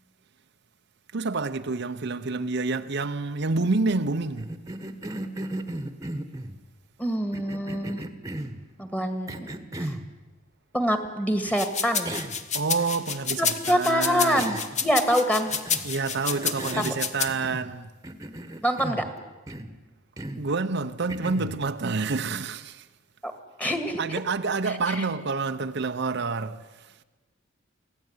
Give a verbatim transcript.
Terus apa lagi tuh yang film-film dia yang yang yang booming deh, yang booming. Hmm, apaan? Pengabdi Setan deh. Oh, Pengabdi Setan. Setan. Iya, tahu kan? Iya, tahu itu kan Pengabdi Setan. Nonton nggak? Gua nonton cuman tutup mata. Oke. Agak-agak agak parno kalau nonton film horor.